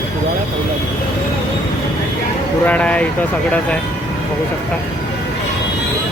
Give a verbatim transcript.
कुऱ्हाड आहे, इथं सगळंच आहे, बघू शकता.